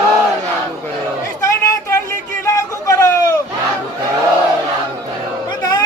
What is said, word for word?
लागू करो।